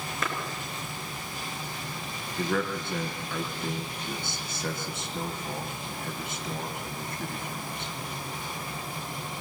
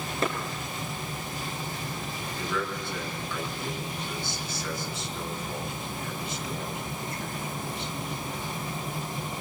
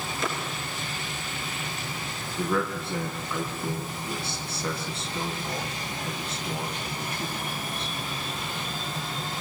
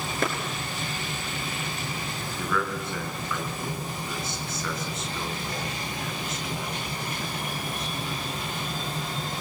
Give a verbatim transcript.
to represent, I think, the success of Stonewall and the storm.